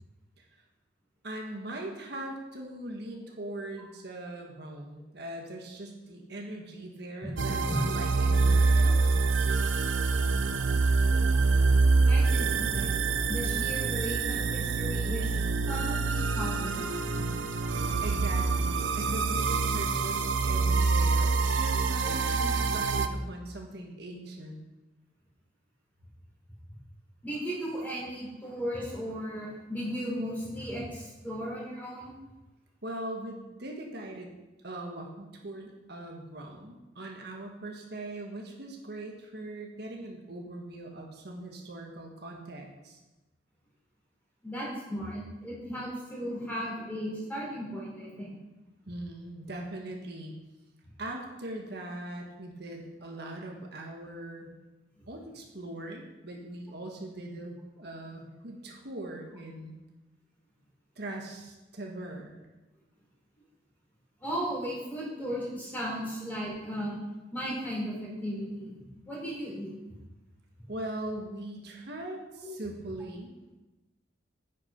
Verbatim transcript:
I might have to lean towards uh, Rome. Uh, there's just the energy there that's unlike anywhere else. I can see that. The sheer weight of history is probably palpable. Exactly. And the ruins are just everywhere. You're practically stumbling upon something ancient. Did you do any tours or did you mostly explore on your own? Well, we did a guided uh, walking tour of Rome on our first day, which was great for getting an overview of some historical context. That's smart. It helps to have a starting point, I think. Mm, definitely. After that, we did a lot of our own exploring, but we also did a, a food tour in Trastevere. Oh, a food tour sounds like uh, my kind of activity. What did you eat? Well, we tried souffle,